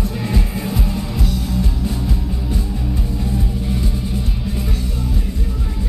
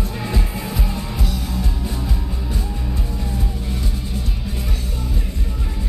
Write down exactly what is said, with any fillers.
(no speech)